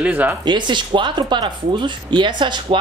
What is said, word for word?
utilizar esses quatro parafusos e essas quatro